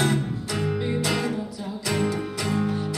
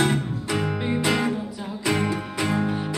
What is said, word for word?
(no speech)